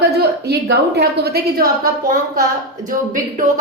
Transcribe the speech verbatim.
जो ये गाउट है आपको पता है कि जो आपका पाँव का जो बिग टो